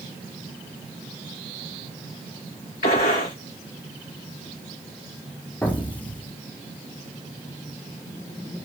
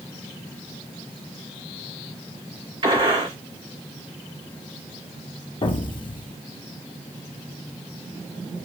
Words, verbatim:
(no speech)